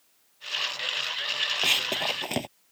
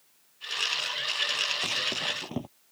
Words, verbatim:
(no speech)